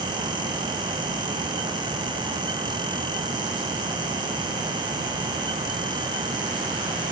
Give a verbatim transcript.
(no speech)